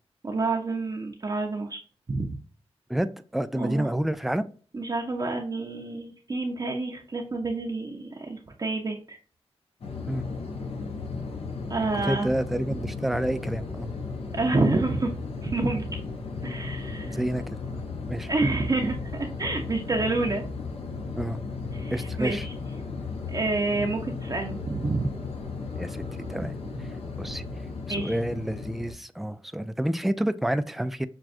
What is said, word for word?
والله العظيم طلع لي ده مصر. بجد؟ اه ده مدينة والله مأهولة في العالم؟ مش عارفة بقى يعني، في متهيألي اختلاف ما بين ال- الكتيبات. مم. الكتيب آه. ده تقريبا بيشتغل على أي كلام، اه. ممكن. زينا كده. ماشي. بيشتغلونا. اه. قشطة ماشي. ماشي. آه ممكن تسألني. يا ستي تمام. بصي، ماشي. سؤال لذيذ، اه سؤال. طب انت في توبك معينة بتفهم فيها؟